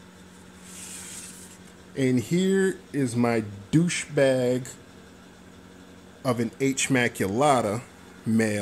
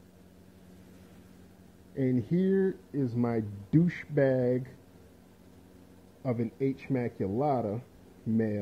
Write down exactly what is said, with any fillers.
And here is my douchebag of an H. maculata male.